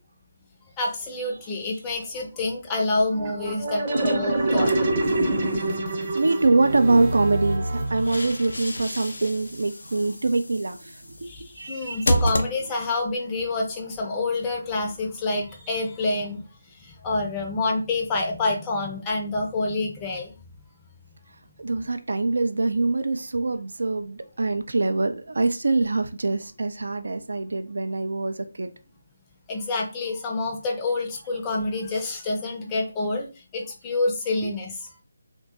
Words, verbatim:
Absolutely. It makes you think. I love movies that provoke thought. Me too. What about comedies? I'm always looking for something make me to make me laugh. Hmm, for comedies, I have been rewatching some older classics like Airplane or uh, Monty Py- Python and The Holy Grail. Those are timeless. The humor is so absurd and clever. I still laugh just as hard as I did when I was a kid. Exactly. Some of that old school comedy just doesn't get old. It's pure silliness.